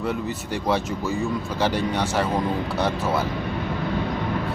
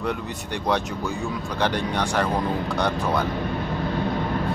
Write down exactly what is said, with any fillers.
በሉዊስ ሲጠይቋቸው ቆዩም ፈቃደኛ ሳይሆኑ ቀርተዋል